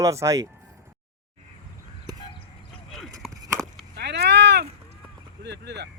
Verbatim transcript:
Sai